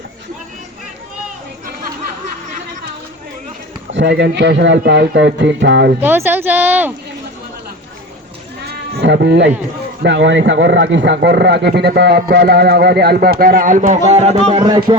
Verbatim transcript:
Second personal foul, thirteen foul. Go, Celso! Sablay. Nakuha ni Sakuragi. Sakuragi pinabawa ang bola. Nakuha ni Almocara. Almocara, numero